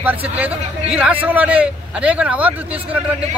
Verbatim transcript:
పరిస్థితి లేదు. ఈ రాష్ట్రంలోనే అనేక అవార్డులు తీసుకున్నటువంటి